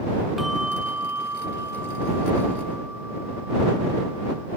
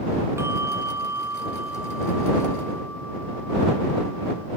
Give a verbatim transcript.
(no speech)